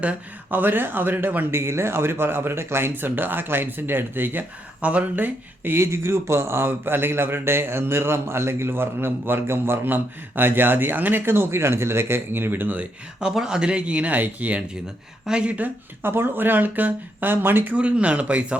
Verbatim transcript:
അവർ അവരുടെ വണ്ടിയിൽ അവർ അവരുടെ ക്ലയൻസ് ഉണ്ട്. ആ ക്ലയൻസിൻ്റെ അടുത്തേക്ക് അവരുടെ ഏജ് ഗ്രൂപ്പ് അല്ലെങ്കിൽ അവരുടെ നിറം അല്ലെങ്കിൽ വർണ്ണം വർഗം വർണ്ണം ജാതി അങ്ങനെയൊക്കെ നോക്കിയിട്ടാണ് ചിലരൊക്കെ ഇങ്ങനെ വിടുന്നത്. അപ്പോൾ അതിലേക്ക് ഇങ്ങനെ അയക്കുകയാണ് ചെയ്യുന്നത്. അയച്ചിട്ട് അപ്പോൾ ഒരാൾക്ക് മണിക്കൂറിനാണ് പൈസ.